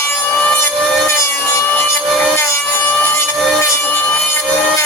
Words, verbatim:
(no speech)